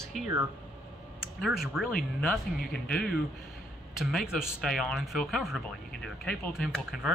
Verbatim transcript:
here, there's really nothing you can do to make those stay on and feel comfortable. You can do a cable to impel converter.